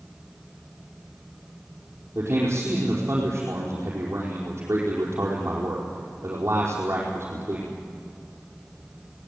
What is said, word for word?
There came a season of thunderstorms and heavy rain, which greatly retarded my work, but at last the raft was completed.